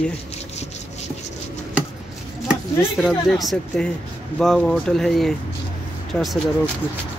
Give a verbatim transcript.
जिस तरह आप देख सकते हैं बाग होटल है ये चार सौ रोड की।